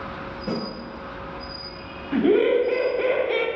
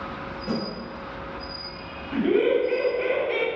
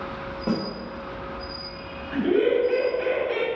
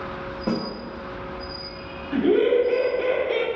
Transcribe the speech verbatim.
(no speech)